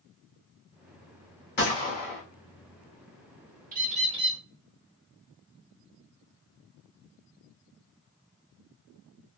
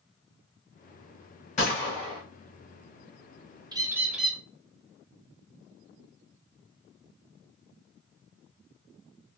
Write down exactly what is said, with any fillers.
(no speech)